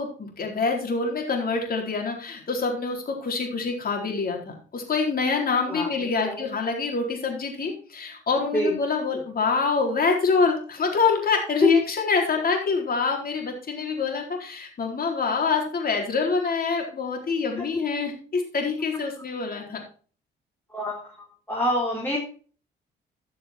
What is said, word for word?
Veg roll में convert कर दिया ना, तो सबने उसको खुशी-खुशी खा भी लिया था। उसको एक नया नाम भी वाह! मिल गया कि हालाँकि रोटी-सब्जी थी और उन्होंने जी। बोला बोल वॉव! वेज रोल मतलब उनका रिएक्शन ऐसा था कि वाह! मेरे बच्चे ने भी बोला था, मम्मा वाओ! आज तो वेज रोल बनाया है, बहुत ही यम्मी है। इस तरीके से उसने बोला था। वाह! वाओ! अमे